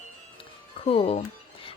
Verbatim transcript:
Cool.